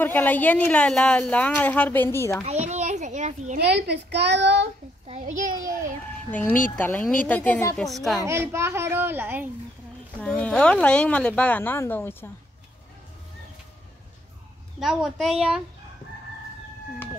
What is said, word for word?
Porque a la Jenny la, la, la van a dejar vendida. A Jenny ya se lleva así. El pescado. Oye, oye, oye. La Enmita, la Enmita tiene el pescado. El pájaro, la Enma. La, la Enma les va ganando, mucha. La botella.